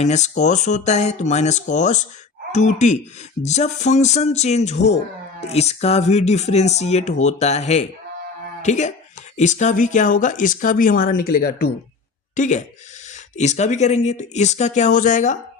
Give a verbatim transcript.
Minus cos होता है, तो माइनस कॉस टू टी। जब फंक्शन चेंज हो इसका भी डिफरेंशिएट होता है, ठीक है। इसका भी क्या होगा, इसका भी हमारा निकलेगा टू, ठीक है। इसका भी करेंगे तो इसका क्या हो जाएगा,